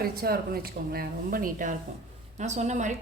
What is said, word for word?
ரிச்சாக இருக்கும்னு வச்சுக்கோங்களேன், ரொம்ப நீட்டாக இருக்கும். நான் சொன்ன மாதிரி